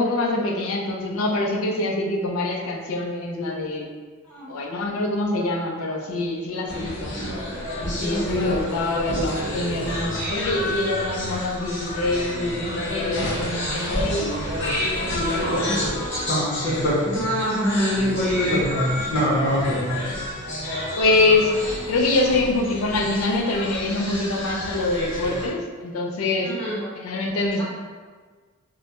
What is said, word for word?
poco más de pequeña, entonces, no, pero sí crecí así que con varias canciones, la de, ay, no me acuerdo cómo se llama, pero sí, sí las ubico. Y sí, sí me gustaba verlo. Y mi hermano, creo que sí, ella tenía como unos dieciséis, diecisiete años, dieciséis, y yo como No, sí, claro que sí. más o menos por ahí. No, no, no. Pues creo que yo soy un poquito, bueno, al final me terminé yendo un poquito más a lo de deportes, entonces Ujú. generalmente mis